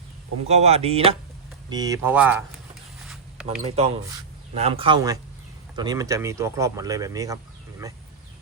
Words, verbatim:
ผมก็ว่าดีนะดีเพราะว่ามันไม่ต้องน้ำเข้าไงตัวนี้มันจะมีตัวครอบหมดเลยแบบนี้ครับเห็นไหม